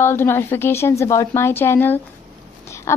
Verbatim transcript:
all the notifications about my channel.